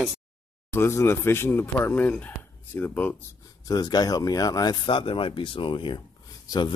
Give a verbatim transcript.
So this is in the fishing department. See the boats? So this guy helped me out, and I thought there might be some over here. So